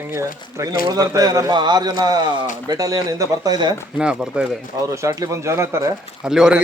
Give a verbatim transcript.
ಉಳಿದಿರುತ್ತೆ. ನಮ್ಮ ಆರು ಜನ ಬೆಟಾಲಿಯನ್ ಇಂದ ಬರ್ತಾ ಇದೆ ಬರ್ತಾ ಇದೆ ಅವರು ಶಾರ್ಟ್ಲಿ ಬಂದು ಜಾಯ್ನ್ ಆಗ್ತಾರೆ ಅಲ್ಲಿವರೆಗೆ.